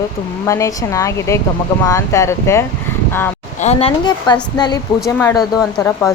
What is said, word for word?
ತುಂಬಾ ಚೆನ್ನಾಗಿದೆ, ಘಮ ಘಮ ಅಂತ ಇರುತ್ತೆ. ನನಗೆ ಪರ್ಸ್ನಲಿ ಪೂಜೆ ಮಾಡೋದು ಒಂಥರ